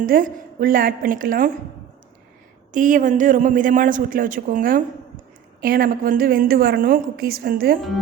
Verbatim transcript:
வந்து உள்ளே ஆட் பண்ணிக்கலாம். தீயை வந்து ரொம்ப மிதமான சூட்டில் வச்சுக்கோங்க, ஏன்னா நமக்கு வந்து வெந்து வரணும் குக்கீஸ் வந்து.